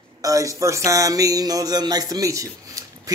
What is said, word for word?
Uh, it's first time meeting, you know, nice to meet you.